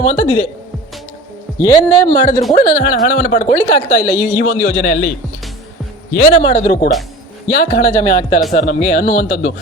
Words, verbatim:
ಅಂತದ್ದಿದೆ. ಏನೇ ಮಾಡಿದ್ರು ಕೂಡ ನನ್ನ ಹಣ ಹಣವನ್ನು ಪಡ್ಕೊಳ್ಳಿಕ್ಕೆ ಆಗ್ತಾ ಇಲ್ಲ ಈ ಈ ಒಂದು ಯೋಜನೆಯಲ್ಲಿ. ಏನೇ ಮಾಡಿದ್ರು ಕೂಡ ಯಾಕೆ ಹಣ ಜಮೆ ಆಗ್ತಾ ಇಲ್ಲ ಸರ್ ನಮಗೆ ಅನ್ನುವಂಥದ್ದು